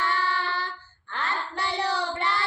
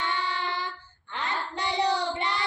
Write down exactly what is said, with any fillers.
ఆత్మలో